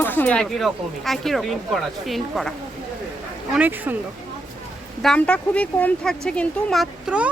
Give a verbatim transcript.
একই রকমই, একই রকম প্রিন্ট করা, প্রিন্ট করা, অনেক সুন্দর। দামটা খুবই কম থাকছে কিন্তু মাত্র